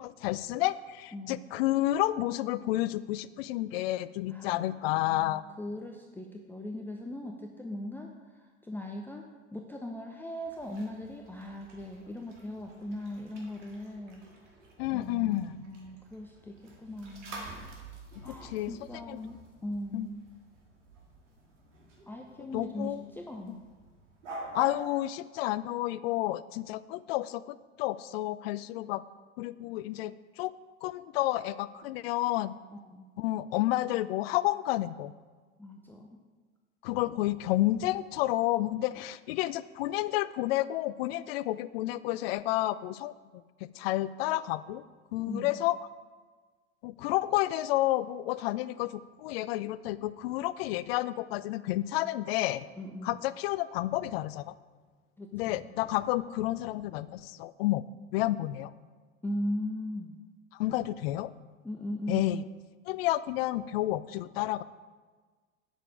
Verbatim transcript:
잘 쓰네? 이제 음. 그런 모습을 보여주고 싶으신 게 좀 있지 않을까. 그럴 수도 있겠다. 어린이집에서는 어쨌든 뭔가 좀 아이가 못하던 걸 해서 엄마들이 와 그래 이런 거 배워왔구나 이런 거를 응, 응. 어, 그럴 수도 있겠구나. 아, 그치, 진짜 선생님. 응. 아이 키우는 게 좀 너무, 쉽지가 않아. 아유, 쉽지 않아. 이거 진짜 끝도 없어, 끝도 없어. 갈수록 막, 그리고 이제 조금 더 애가 크면, 어, 어, 엄마들 뭐 학원 가는 거. 맞아. 그걸 거의 경쟁처럼. 근데 이게 이제 본인들 보내고, 본인들이 거기 보내고 해서 애가 뭐 성, 뭐 이렇게 잘 따라가고. 음, 그래서 어, 그런 거에 대해서 뭐 어, 다니니까 좋고 얘가 이렇다 이거 그렇게 얘기하는 것까지는 괜찮은데 음, 각자 음. 키우는 방법이 다르잖아. 그치. 근데 나 가끔 그런 사람들 만났어. 어머, 왜 안 보내요? 음, 안 가도 돼요? 음, 음, 음. 에이, 지금이야 그냥 겨우 억지로 따라가.